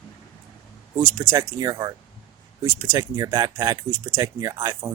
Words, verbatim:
Who's protecting your heart? Who's protecting your backpack? Who's protecting your iPhone